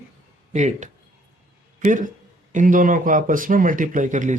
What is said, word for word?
Eight. फिर इन दोनों को आपस में मल्टीप्लाई कर लीजिए।